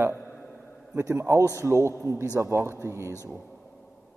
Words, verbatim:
mit dem Ausloten dieser Worte Jesu.